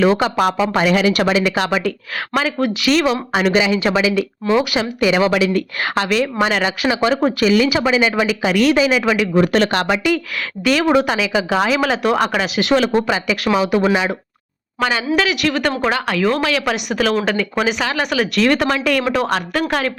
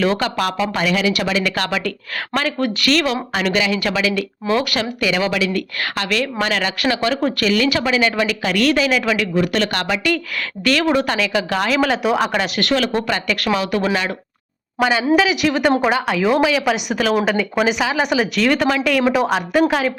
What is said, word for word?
లోక పాపం పరిహరించబడింది కాబట్టి మనకు జీవం అనుగ్రహించబడింది, మోక్షం తెరవబడింది. అవే మన రక్షణ కొరకు చెల్లించబడినటువంటి ఖరీదైనటువంటి గుర్తులు కాబట్టి దేవుడు తన యొక్క గాయములతో అక్కడ శిశువులకు ప్రత్యక్షమవుతూ ఉన్నాడు. మనందరి జీవితం కూడా అయోమయ పరిస్థితిలో ఉంటుంది. కొన్నిసార్లు అసలు జీవితం అంటే ఏమిటో అర్థం కాని